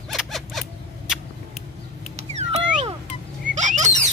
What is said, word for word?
(no speech)